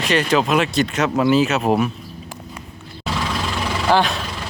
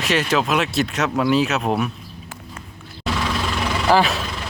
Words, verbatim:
โอเคจบภารกิจครับวันนี้ครับผมอ่ะ